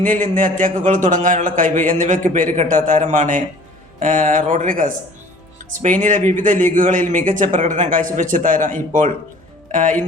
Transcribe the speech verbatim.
പിന്നിൽ നിന്ന് അറ്റാക്കുകൾ തുടങ്ങാനുള്ള കഴിവ് എന്നിവയ്ക്ക് പേര് കേട്ട താരമാണ് റോഡ്രിഗസ്. സ്പെയിനിലെ വിവിധ ലീഗുകളിൽ മികച്ച പ്രകടനം കാഴ്ചവെച്ച താരം ഇപ്പോൾ